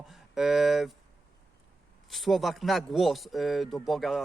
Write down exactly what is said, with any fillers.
w słowach na głos do Boga